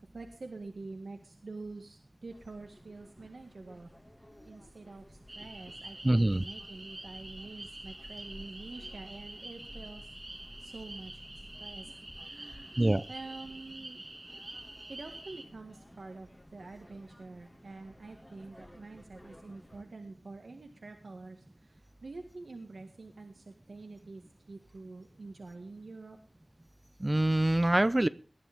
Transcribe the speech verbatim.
Flexibility makes those detours feels manageable. Instead of stress, I can Mm-hmm. imagine if I miss my train in Indonesia and it feels so much stress. Yeah. Um, it often becomes part of the adventure, and I think that mindset is important for any travelers. Do you think embracing uncertainty is key to enjoying Europe? Mm, I really